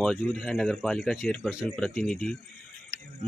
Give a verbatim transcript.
मौजूद है नगरपालिका चेयरपर्सन प्रतिनिधि